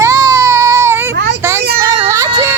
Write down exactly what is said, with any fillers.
Thanks for watching.